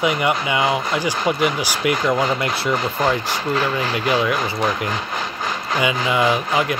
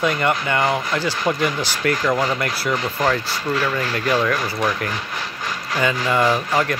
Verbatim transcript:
thing up now. I just plugged in the speaker. I wanted to make sure before I screwed everything together it was working. And uh, I'll get